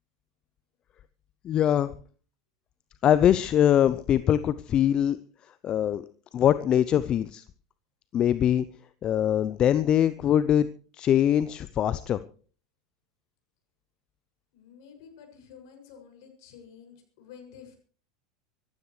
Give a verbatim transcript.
Yeah, I wish uh, people could feel uh, what nature feels. Maybe uh, then they would uh, change faster. Maybe, but humans only change when they